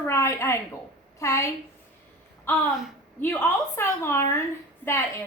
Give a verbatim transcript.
right angle, okay? Um, you also learned that in